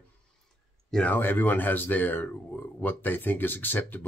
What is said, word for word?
You know, everyone has their, what they think is acceptable